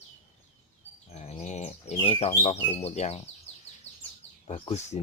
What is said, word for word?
Nah, ini ini contoh lumut yang bagus ini.